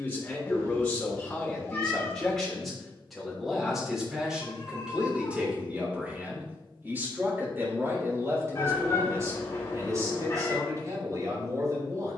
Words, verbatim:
His anger rose so high at these objections, till at last, his passion completely taking the upper hand, he struck at them right and left in his blindness, and his stick sounded heavily on more than one.